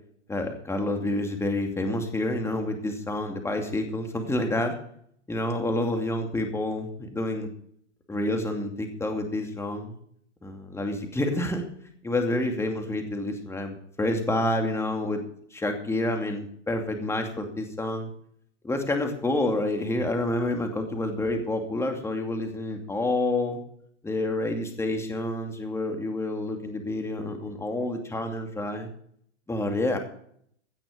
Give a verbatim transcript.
Uh, Carlos Vives is very famous here, you know, with this song, The Bicycle, something like that. You know, a lot of young people doing reels on TikTok with this song, uh, La Bicicleta. It was very famous for you to listen, right? Fresh vibe, you know, with Shakira. I mean, perfect match for this song. It was kind of cool, right? Here, I remember in my country was very popular, so you were listening all the radio stations. You were you were looking the video on, on all the channels, right? But yeah,